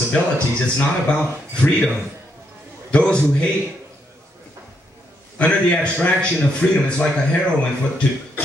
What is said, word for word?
responsibilities. It's not about freedom. Those who hate under the abstraction of freedom, it's like a heroin for to